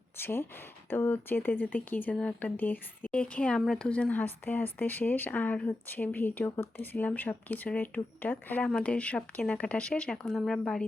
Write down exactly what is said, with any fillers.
যাচ্ছে। তো যেতে যেতে কি যেন একটা দেখছি, দেখে আমরা দুজন হাসতে হাসতে শেষ। আর হচ্ছে ভিডিও করতেছিলাম সব কিছুর টুকটাক। আর আমাদের সব কেনাকাটা শেষ, এখন আমরা বাড়ি